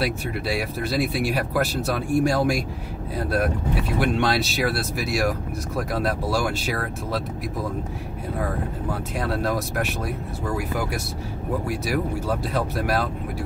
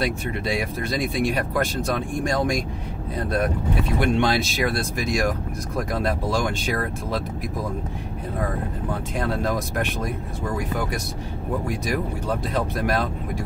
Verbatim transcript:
think through today. If there's anything you have questions on, email me, and uh, if you wouldn't mind, share this video. Just click on that below and share it to let the people in, in our in Montana know, especially is where we focus what we do. We'd love to help them out. We do